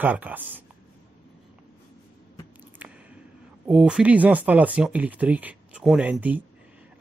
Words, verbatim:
carcasse. وفي لي زانستالاسيون الكتريك تكون عندي